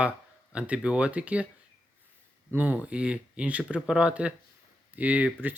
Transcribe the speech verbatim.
антибіотики, ну і інші препарати. І при